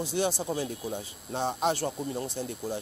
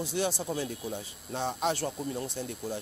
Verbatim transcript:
On se dit ça comme un décollage. Na âge à commune, c'est un décollage.